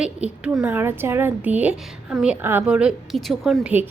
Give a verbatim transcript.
একটু নাড়াচাড়া দিয়ে আমি আবারও কিছুক্ষণ ঢেকে